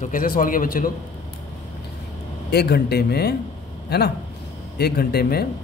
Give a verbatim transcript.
तो कैसे सॉल्व किया बच्चे लोग, एक घंटे में है ना, एक घंटे में